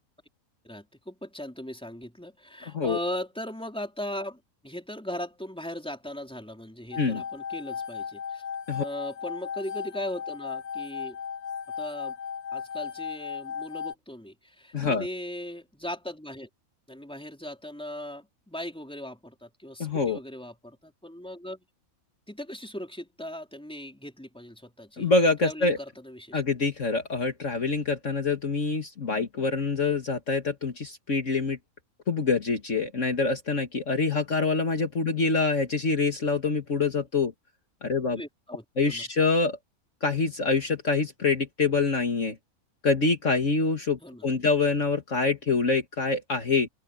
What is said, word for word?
राहते. खूपच छान तुम्ही सांगितलं. हो. अ, तर मग आता हे तर घरातून बाहेर जाताना झालं म्हणजे हे तर हं. आपण केलंच पाहिजे. हो. अ, पण मग कधी-कधी काय होतं ना, की आता आजकालचे मुलं बघतो मी, की हां. ते जातात बाहेर आणि बाहेर जाताना बाईक वगैरे वापरतात किंवा हो. स्कूटी वगैरे वापरतात. पण मग अ, तिथं कशी सुरक्षितता त्यांनी घेतली पाहिजे स्वतःची बघा कसं आहे ट्रॅव्हलिंग करताना विशेषतः? अगदी खरं. अ, ट्रॅव्हलिंग करताना जर तुम्ही स बाईकवरून जर जाताय, तर तुमची स्पीड लिमिट खूप गरजेची आहे. नाहीतर असतं ना, की "अरे, हा कारवाला माझ्या पुढे गेला, ह्याच्याशी रेस लावतो, मी पुढे जातो." अरे बाप! हो ना, आयुष्य काहीच आयुष्यात काहीच प्रेडिक्टेबल नाहीये. कधी काहीही होऊ शकतो. हो ना. कोणत्या वळणावर काय ठेवलंय, काय आहे,